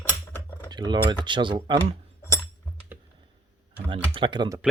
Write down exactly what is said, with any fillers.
to lower the chisel in, and then you click it into place.